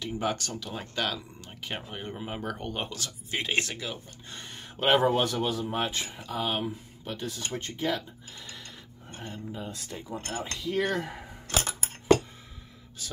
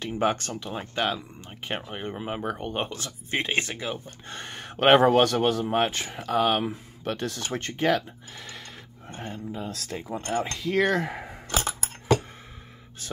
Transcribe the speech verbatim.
fifteen bucks, something like that. I can't really remember, although it was a few days ago. But whatever it was, it wasn't much. Um, but this is what you get. And uh, stake one out here.